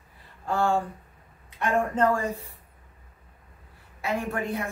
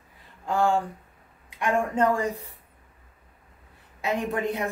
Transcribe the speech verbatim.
Um, I don't know if anybody has